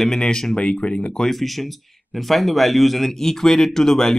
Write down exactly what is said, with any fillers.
elimination by equating the coefficients. Then find the values and then equate it to the value